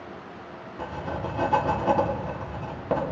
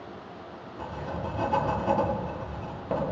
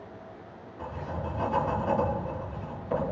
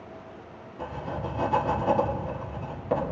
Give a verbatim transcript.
(no speech)